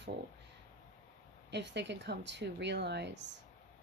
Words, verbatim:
if they can come to realize